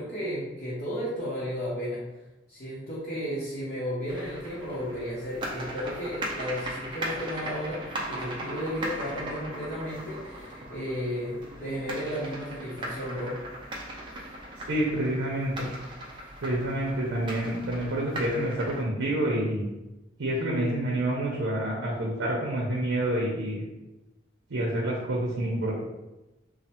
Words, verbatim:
que, que todo esto ha valido la pena. Siento que si me volviera en el tiempo lo volvería a hacer. Y creo que la decisión que voy a tomar ahora y el estilo de vida que va a tomar completamente eh, te genere la misma satisfacción, ¿no? Sí, precisamente. Precisamente también, también por eso quería conversar contigo y, y eso que me dices me anima mucho a, a soltar como ese miedo y, y, y hacer las cosas sin importar